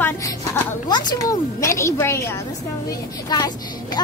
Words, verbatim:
find uh, Lunchable Mini Brand. That's gonna be, guys. Uh,